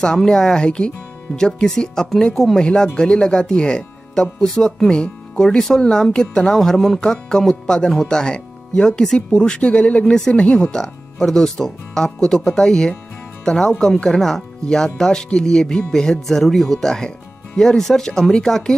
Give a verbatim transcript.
सामने आया है कि जब किसी अपने को महिला गले लगाती है तब उस वक्त में कोर्टिसोल नाम के तनाव हार्मोन का कम उत्पादन होता है। यह किसी पुरुष के गले लगने से नहीं होता। और दोस्तों, आपको तो पता ही है, तनाव कम करना याददाश्त के लिए भी बेहद जरूरी होता है। यह रिसर्च अमेरिका के